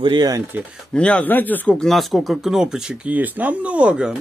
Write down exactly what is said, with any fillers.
варианте. У меня, знаете, сколько, насколько кнопочек есть? Намного.